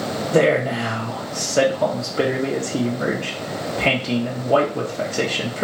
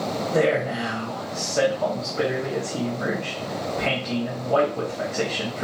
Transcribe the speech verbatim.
"There now," said Holmes bitterly as he emerged, panting and white with vexation.